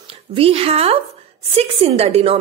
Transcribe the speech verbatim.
We have six in the denominator.